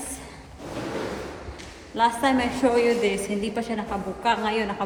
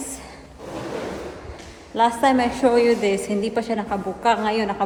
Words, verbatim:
Last time I show you this, hindi pa siya nakabuka. Ngayon, nakabuka.